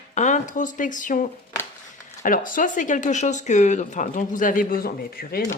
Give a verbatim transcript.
Introspection. Alors, soit c'est quelque chose que, enfin, dont vous avez besoin, mais purée, non